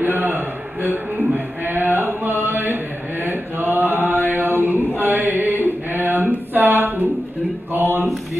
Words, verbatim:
nhờ Đức Mẹ mới để cho hai ông ấy em xác con